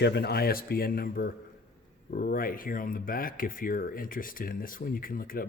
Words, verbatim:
You have an I S B N number right here on the back. If you're interested in this one, you can look it up.